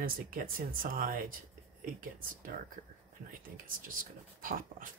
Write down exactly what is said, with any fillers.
As it gets inside, it gets darker, and I think it's just going to pop off.